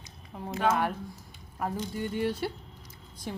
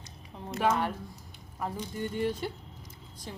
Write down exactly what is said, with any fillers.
মধ্যে আলু দিয়ে দিয়েছি